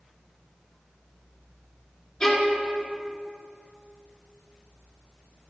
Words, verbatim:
(no speech)